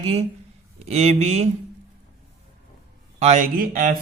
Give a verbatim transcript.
A B आएगी F